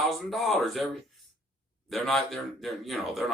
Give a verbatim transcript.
thousand dollars every. They're not. They're. They're. You know. They're not.